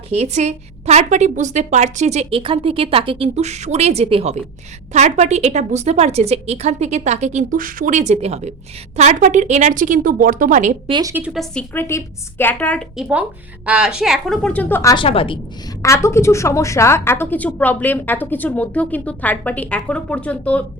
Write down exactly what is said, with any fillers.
খেয়েছে। Third party বুঝতে পারছে যে এখান থেকে তাকে কিন্তু সরে যেতে হবে। থার্ড পার্টি এটা বুঝতে পারছে যে এখান থেকে তাকে কিন্তু সরে যেতে হবে। থার্ড পার্টির এনার্জি কিন্তু বর্তমানে বেশ কিছুটা সিক্রেটিভ, স্ক্যাটার্ড এবং সে এখনো পর্যন্ত আশাবাদী। এত কিছু সমস্যা, এত কিছু প্রবলেম, এত কিছুর মধ্যেও কিন্তু থার্ড পার্টি এখনো পর্যন্ত